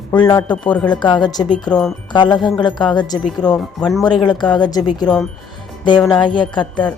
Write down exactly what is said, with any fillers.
உள்நாட்டு போர்களுக்காக ஜெபிக்கிறோம், கலகங்களுக்காக ஜெபிக்கிறோம், வன்முறைகளுக்காக ஜெபிக்கிறோம். தேவனாகிய கர்த்தர்